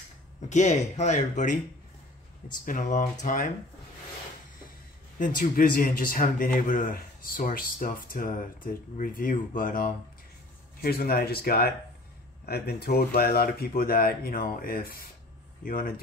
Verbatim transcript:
Okay, hi everybody. It's been a long time. Been too busy and just haven't been able to source stuff to, to review, but um, here's one that I just got. I've been told by a lot of people that, you know, if you want to do